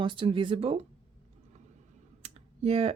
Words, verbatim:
Most invisible. Yeah,